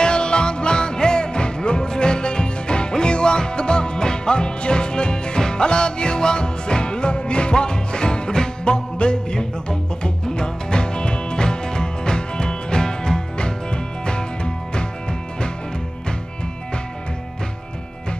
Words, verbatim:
Long blonde hair, rose red lips. When you walk above, my heart just slips. I love you once and love you twice. The big ball, baby, you're awful nice.